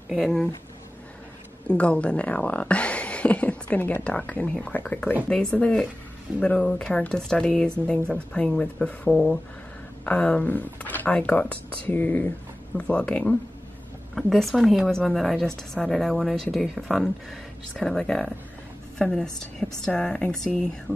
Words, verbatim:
in golden hour. It's gonna get dark in here quite quickly. These are the little character studies and things I was playing with before um, I got to vlogging. This one here was one that I just decided I wanted to do for fun, just kind of like a feminist, hipster, angsty